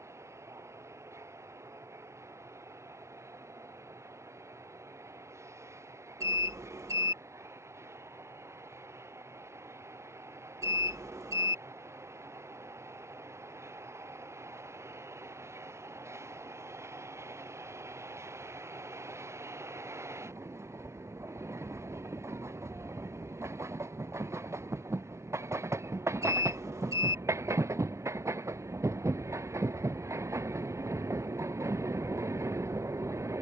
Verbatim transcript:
(no speech)